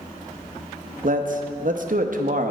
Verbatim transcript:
Let's, let's do it tomorrow.